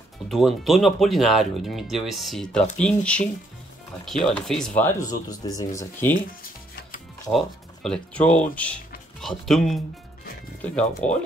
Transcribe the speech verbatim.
do Antônio Apolinário. Ele me deu esse trapinte. Aqui, ó, ele fez vários outros desenhos aqui. Ó, Electrode, Ratum. Muito legal. Olha